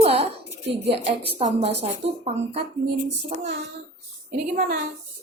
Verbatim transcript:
dua, tiga X tambah satu pangkat min setengah. Ini gimana?